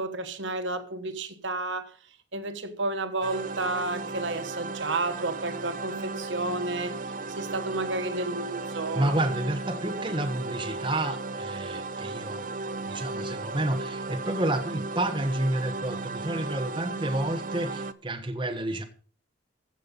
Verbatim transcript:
trascinare dalla pubblicità e invece poi una volta che l'hai assaggiato, aperto la confezione, sei stato magari Ma deluso. guarda, in realtà più che la pubblicità, ehm, che io diciamo seguo meno, è proprio la il packaging del prodotto. Mi sono ritrovato tante volte che anche quella dicia